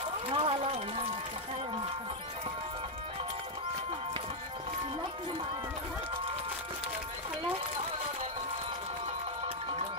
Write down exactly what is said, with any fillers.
Hello.